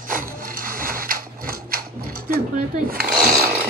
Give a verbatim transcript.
这回对。